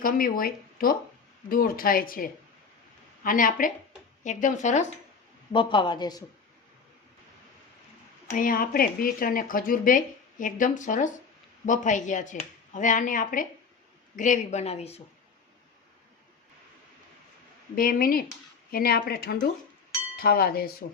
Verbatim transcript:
કમી હોય તો દૂર થાય છે. આને આપણે એકદમ સરસ બફાવા દેશું. અહીંયા આપણે બીટ અને ખજૂર બે એકદમ સરસ બફાઈ ગયા છે. હવે આને આપણે ગ્રેવી બનાવીશું. બે મિનિટ એને આપણે ઠંડુ થવા દેશું.